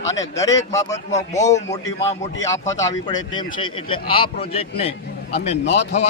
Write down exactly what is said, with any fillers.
અને દરેક બાબતમાં બહુ મોટીમાં મોટી આફત આવી પડે તેમ છે. એટલે આ પ્રોજેક્ટને અમે ન થવા